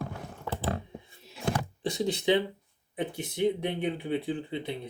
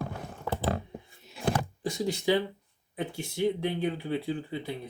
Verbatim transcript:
Isıl işlem etkisi denge rutubeti, rutubet dengesi.